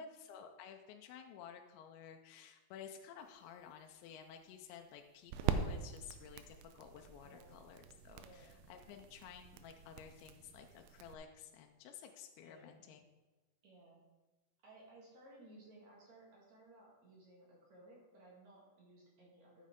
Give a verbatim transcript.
So I've been trying watercolor, but it's kind of hard, honestly. And like you said, like people, it's just really difficult with watercolor. So I've been trying like other things like acrylics and just Yeah. experimenting. Yeah. I I started using I start I started out using acrylic, but I've not used any other